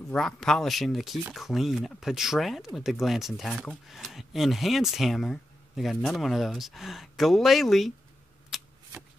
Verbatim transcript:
rock polishing to keep clean. Patrat with the glance and tackle. Enhanced hammer. They got another one of those. Galele.